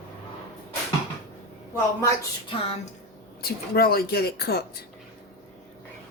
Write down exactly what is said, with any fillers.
well, much time to really get it cooked.